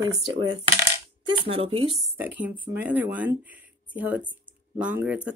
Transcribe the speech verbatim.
replaced it with this metal piece that came from my other one. See how it's longer? It's got